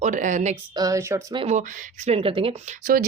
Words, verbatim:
और next shorts में वो एक्सप्लेन कर देंगे। सो